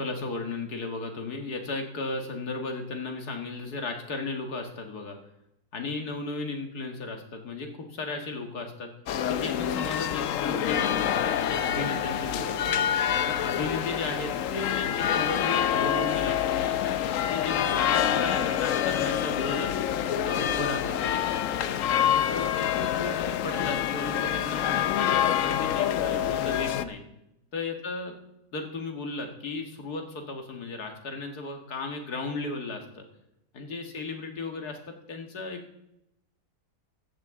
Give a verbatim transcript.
असं वर्णन केलं बघा तुम्ही. याचा एक अ, संदर्भ देताना मी सांगेल जसे राजकारणी लोकं असतात बघा आणि नवनवीन इन्फ्लुएन्सर असतात. म्हणजे खूप सारे असे लोकं असतात, की जे समाजात इन्फ्लुएन्स करतात आणि अभिनेत्यांची बघा. आता अभिनेते जे आहेत ते एक कुठेतरी बोलून लागतात. ते जे राजकारण्याच्या विरोधात तत्पर आहेत. आणि जसं ते कुठेतरी पडतात किंवा मग त्यांना गरजेच्या येत नाही. तर याचा जर तुम्ही बोललात, की सुरुवात स्वतःपासून म्हणजे राजकारण्यांचं बघा काम हे ग्राउंड लेव्हलला असतं आणि जे सेलिब्रिटी वगैरे असतात त्यांचं एक